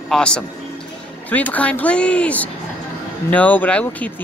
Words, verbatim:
Awesome. Three of a kind, please. No, but I will keep the